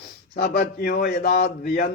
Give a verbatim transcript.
sapatnyo yadadvyan